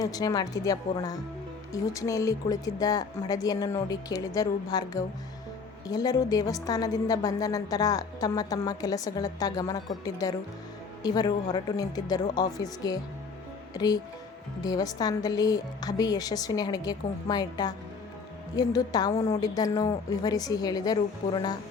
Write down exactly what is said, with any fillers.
ಯೋಚನೆ ಮಾಡ್ತಿದ್ಯಾ ಪೂರ್ಣ? ಯೋಚನೆಯಲ್ಲಿ ಕುಳಿತಿದ್ದ ಮಡದಿಯನ್ನು ನೋಡಿ ಕೇಳಿದರು ಭಾರ್ಗವ್. ಎಲ್ಲರೂ ದೇವಸ್ಥಾನದಿಂದ ಬಂದ ನಂತರ ತಮ್ಮ ತಮ್ಮ ಕೆಲಸಗಳತ್ತ ಗಮನ ಕೊಟ್ಟಿದ್ದರು. ಇವರು ಹೊರಟು ನಿಂತಿದ್ದರು ಆಫೀಸ್ಗೆ. ರೀ, ದೇವಸ್ಥಾನದಲ್ಲಿ ಅಭಿ ಯಶಸ್ವಿನಿ ಹಣೆಗೆ ಕುಂಕುಮ ಇಟ್ಟ ಎಂದು ತಾವು ನೋಡಿದ್ದನ್ನು ವಿವರಿಸಿ ಹೇಳಿದರು ಪೂರ್ಣ.